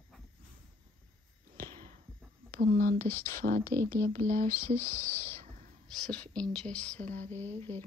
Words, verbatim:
Bundan da istifadə eləyə bilərsiniz. Sırf incə hissələri verin.